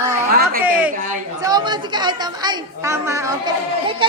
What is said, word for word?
Okay. So, si Kay, tama. Ay, tama. Okay.